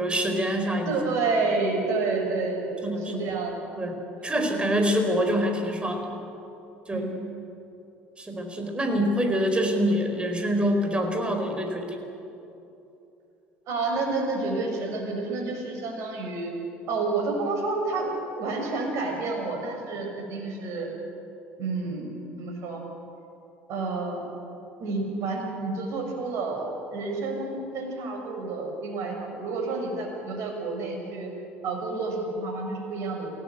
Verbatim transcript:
时间上影响。对对对，是的，是的，是这样。对，确实感觉直播就还挺爽的。就是的，是的。那你不会觉得这是你人生中比较重要的一个决定？啊，那那那绝对是，那绝对是，那就是相当于，哦，我都不能说它完全改变我，但是肯定是，嗯，怎么说？呃，你完你就做出了人生分岔路的另外一条路。如果说你在留在国内去呃工作什么的话，完全是不一样的